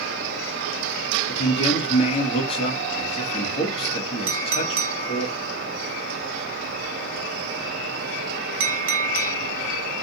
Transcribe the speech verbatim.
The condemned man looks up as if in hopes that he has touched her.